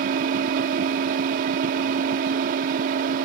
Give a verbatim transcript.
(no speech)